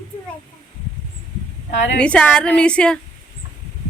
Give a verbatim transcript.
miss ആരുടെ മീശ